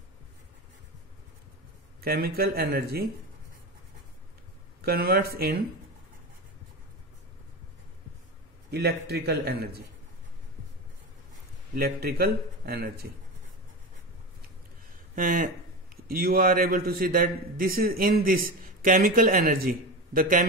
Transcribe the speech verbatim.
chemical energy converts in electrical energy. Electrical energy. Uh, you are able to see that this is in this chemical energy. The chemical